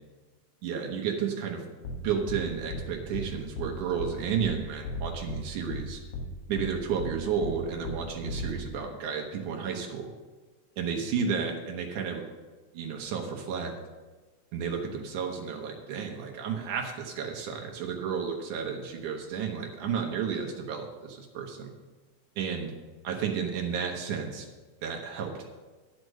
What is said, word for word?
Yeah, and you get this kind of built-in expectations where girls and young men watching these series, maybe they're twelve years old and they're watching a series about guy people in high school, and they see that and they kind of, you know, self-reflect and they look at themselves and they're like, dang, like I'm half this guy's size. Or the girl looks at it and she goes, dang, like I'm not nearly as developed as this person. And I think in, in that sense, that helped